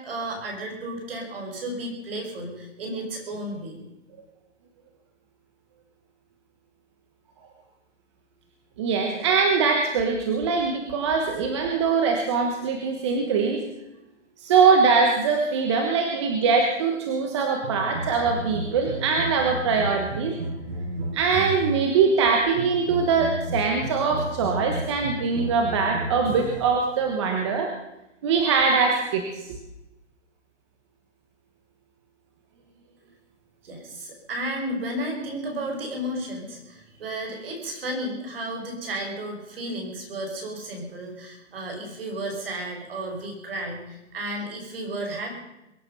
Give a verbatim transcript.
Uh, adulthood can also be playful in its own way. Yes, and that's very true. Like, because even though responsibilities increase, so does the freedom. Like, we get to choose our paths, our people, and our priorities. And maybe tapping into the sense of choice can bring back a bit of the wonder we had as kids. Yes, and when I think about the emotions, where it's funny how the childhood feelings were so simple. Uh, if we were sad or we cried, and if we were happy.